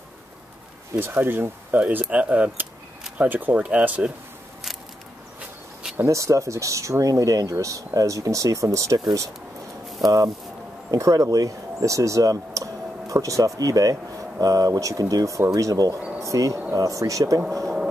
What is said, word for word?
is hydrogen uh, is uh, hydrochloric acid. And this stuff is extremely dangerous, as you can see from the stickers. Um, incredibly, this is um, purchased off eBay, uh, which you can do for a reasonable fee, uh, free shipping.